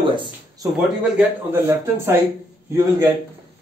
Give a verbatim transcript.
S. So what you will get on the left hand side, you will get